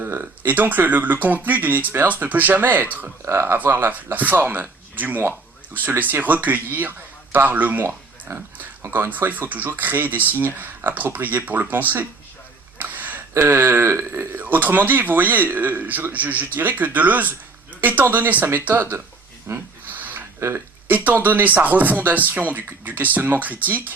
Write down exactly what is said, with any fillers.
Et donc le, le, le contenu d'une expérience ne peut jamais être avoir la, la forme du moi, ou se laisser recueillir par le moi. Hein. Encore une fois, il faut toujours créer des signes appropriés pour le penser. Euh, autrement dit, vous voyez, euh, je, je, je dirais que Deleuze, étant donné sa méthode, hein, euh, étant donné sa refondation du, du questionnement critique,